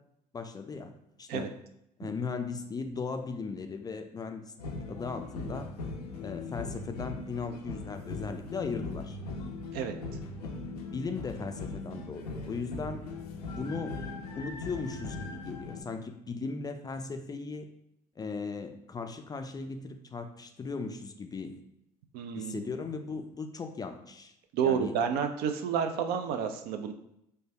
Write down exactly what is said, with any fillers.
başladı ya. İşte Evet. e, mühendisliği, doğa bilimleri ve mühendislik adı altında e, felsefeden bin altı yüzlerde özellikle ayırdılar. Evet. Bilim de felsefeden doğdu. O yüzden bunu unutuyormuşuz gibi geliyor. Sanki bilimle felsefeyi e, karşı karşıya getirip çarpıştırıyormuşuz gibi Hmm. hissediyorum ve bu bu çok yanlış. Doğru. Yani Bernard Russell'lar falan var aslında bu